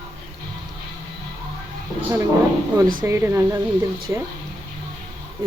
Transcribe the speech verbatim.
பாருங்கள், ஒரு சைடு நல்லா வெந்துருச்சு.